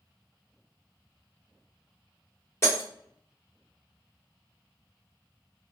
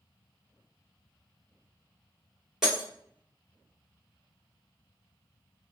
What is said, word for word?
(no speech)